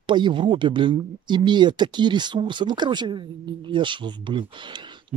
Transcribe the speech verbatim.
по Европе, блин, имея такие ресурсы. Ну, короче, я что, блин...